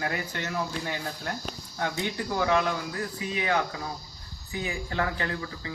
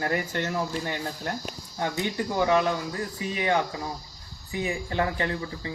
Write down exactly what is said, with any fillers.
நிறைய செய்யணும் அப்படின்னா எண்ணத்தில் வீட்டுக்கு ஒரு ஆளை வந்து சிஏ ஆக்கணும். சிஏ எல்லாரும் கேள்விப்பட்டிருப்பீங்க.